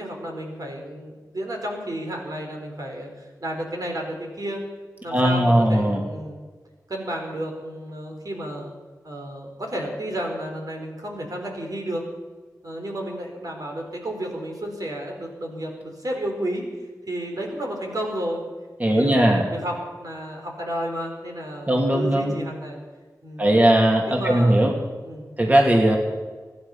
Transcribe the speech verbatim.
hoặc là mình phải diễn ra trong kỳ hạn này là mình phải đạt được cái này, đạt được cái kia, làm sao mà có thể, Ờ. ừm, cân bằng được, ờ, khi mà, ờ, có thể là tuy rằng là lần này mình không thể tham gia kỳ thi được, ờ, nhưng mà mình lại đảm bảo được cái công việc của mình suôn sẻ, được đồng nghiệp, được sếp yêu quý thì đấy cũng là một thành công rồi. Hiểu Thì, ờ, nha. việc học nà học cả đời mà, nên nà Đúng, cứ đúng, duy trì đúng. hàng ngày. Ừm, Vậy, à, ô nhưng kê, mình mà hiểu. ừm. Thực ra thì, ờ